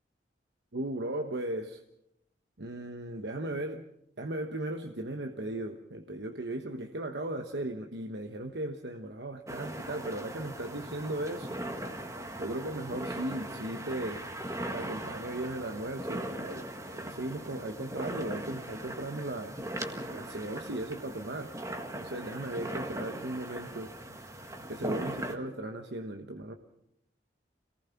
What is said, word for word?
Uh, bro, pues mm, déjame ver, déjame ver primero si tienen el pedido, el pedido que yo hice, porque es que lo acabo de hacer y, no- y me dijeron que se demoraba bastante y tal, pero ahora que me estás diciendo eso, yo creo que mejor sí, sí te, me viene el almuerzo. Ya seguimos con, ahí comprando, ahí com- ahí comprando la, la cerveza y eso para tomar. Entonces déjame ver, confirmar un momento que seguro ni siquiera lo estarán haciendo ni tomaron.